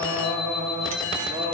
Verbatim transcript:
(no speech)